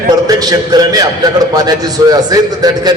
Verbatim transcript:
प्रत्येक शेतकऱ्यांनी आपल्याकडे पाण्याची सोय असेल तर त्या ठिकाणी